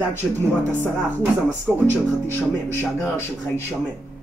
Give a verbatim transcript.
דעת שתמורת עשרה אחוז המשכורת שלך תישמר, שהגרר שלך יישמר.